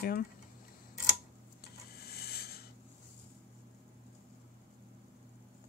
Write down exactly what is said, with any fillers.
again.